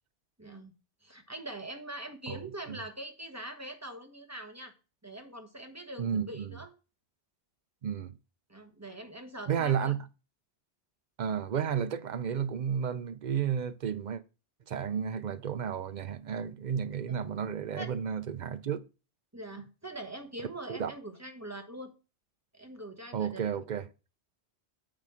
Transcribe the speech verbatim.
Dạ. Anh để em em kiếm xem Ok. là cái cái giá vé tàu nó như thế nào nha, để em còn sẽ em biết đường chuẩn Ừ, bị ừ, nữa. ừ. Dạ, để em em search Với hai xem là là. anh à, với hai là chắc là anh nghĩ là cũng nên cái tìm mấy khách sạn hay là chỗ nào nhà hàng à, cái nhà nghỉ nào mà nó rẻ rẻ Thế, bên ờ, Thượng Hải trước dạ thế để em kiếm rồi, chủ em động. em gửi cho anh một loạt luôn, em gửi cho anh rồi Ok, để. ok.